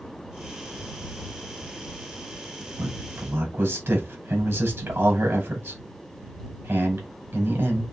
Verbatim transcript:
The lock was stiff and resisted all her efforts, and, in the end,